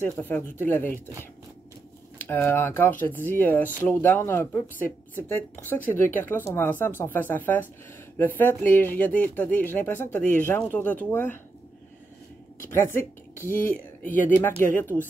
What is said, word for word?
te faire douter de la vérité. Euh, encore, je te dis, euh, slow down un peu. Puis c'est peut-être pour ça que ces deux cartes-là sont ensemble, sont face à face. Le fait, les, il y a des, t'as des, j'ai l'impression que tu as des gens autour de toi qui pratiquent, qui, il y a des marguerites aussi.